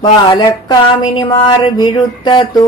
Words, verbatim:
പാലക്കാമിനി മാറി വിഴുത്ത